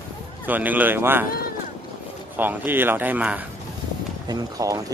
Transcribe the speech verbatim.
ส่วนหนึ่งเลยว่าของที่เราได้มาเป็นของที่